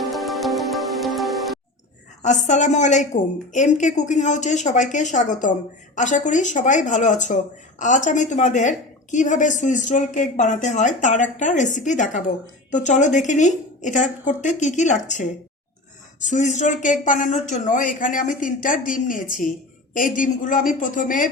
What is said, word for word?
আসসালামু আলাইকুম M K cooking হাউসে সবাইকে স্বাগতম। আশা করি সবাই ভালো আছো। আজ আমি তোমাদের কিভাবে সুইস রোল কেক বানাতে হয় তার একটা রেসিপি দেখাবো। তো চলো দেখে নিই এটা করতে কি কি লাগছে। সুইস রোল কেক বানানোর জন্য এখানে আমি তিনটা ডিম নিয়েছি। এই ডিমগুলো আমি প্রথমে